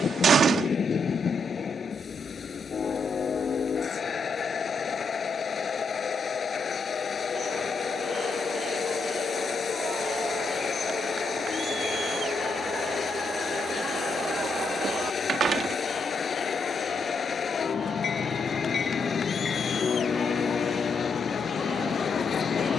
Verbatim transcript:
(no speech)